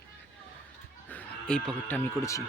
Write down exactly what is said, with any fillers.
এই পকেটটা আমি করেছি।